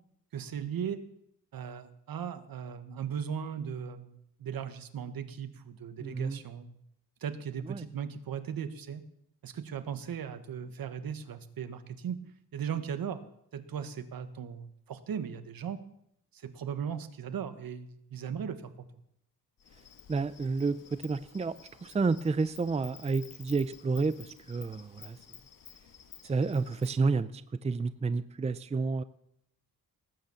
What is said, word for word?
que c'est lié, heu, à, heu, un besoin de d'élargissement d'équipe ou de Mmh mh. délégation. Peut-être qu'il y a des Ouais. petites mains qui pourraient t'aider, tu sais? Est-ce que tu as pensé à te faire aider sur l'aspect marketing? Il y a des gens qui adorent. Peut-être toi, c'est pas ton forte, mais il y a des gens, c'est probablement ce qu'ils adorent et ils aimeraient le faire pour toi. Bah, le côté marketing, alors je trouve ça intéressant à à étudier, à explorer parce que, heu, voilà, c'est c'est un peu fascinant. Il y a un petit côté limite manipulation,